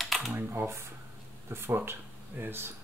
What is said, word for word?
going off the foot is